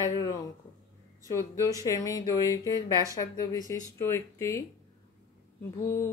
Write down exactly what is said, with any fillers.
তেরোর অঙ্ক। চোদ্দো সেমি দৈর্ঘ্যের ব্যাসার্ধ বিশিষ্ট একটি ভূ